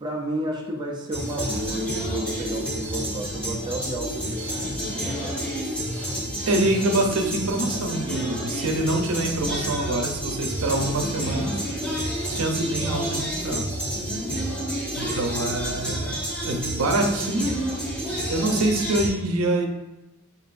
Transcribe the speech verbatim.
Pra mim, acho que vai ser uma boa. Eu vou pegar um Season Soccer, eu vou até olhar o vídeo. Ele entra bastante em promoção. Se ele não tiver em promoção agora, se você esperar algumas semanas, chances bem altas de entrar. Então é, é baratinho. Eu não sei se hoje em dia